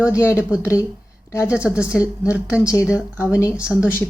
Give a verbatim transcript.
യോധ്യയുടെ പുത്രി രാജസദസ്സിൽ നൃത്തം ചെയ്ത് അവനെ സന്തോഷിപ്പിച്ചു.